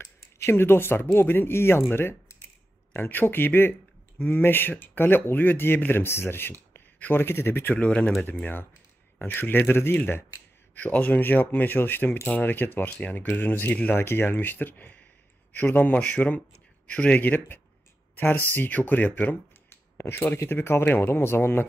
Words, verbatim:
Şimdi dostlar, bu hobinin iyi yanları, yani çok iyi bir meşgale oluyor diyebilirim sizler için. Şu hareketi de bir türlü öğrenemedim ya. Yani şu leather'ı değil de şu az önce yapmaya çalıştığım bir tane hareket var. Yani gözünüze illaki gelmiştir. Şuradan başlıyorum. Şuraya gelip ters Z choker yapıyorum. Yani şu hareketi bir kavrayamadım ama zamanla